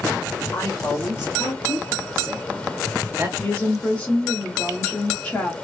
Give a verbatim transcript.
I always tell people, say, that is in person, you're going to travel.